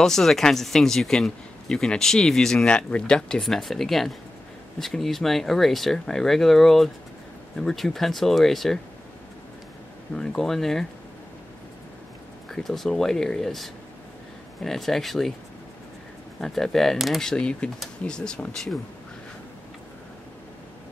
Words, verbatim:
Those are the kinds of things you can you can achieve using that reductive method. Again, I'm just going to use my eraser, my regular old number two pencil eraser. I'm going to go in there, create those little white areas, and it's actually not that bad. And actually, you could use this one too.